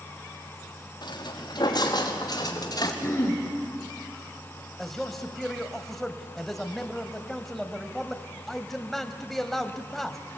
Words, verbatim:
As your superior officer and as a member of the Council of the Republic, I demand to be allowed to pass.